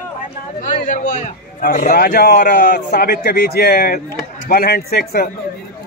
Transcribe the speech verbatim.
राजा और साबित के बीच ये वन हैंड सिक्स